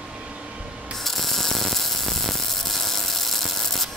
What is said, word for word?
(no speech)